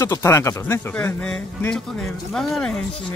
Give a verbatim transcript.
ちょっと足らんかったですね。そうですね。ね、ちょっとね、曲がらへんしね。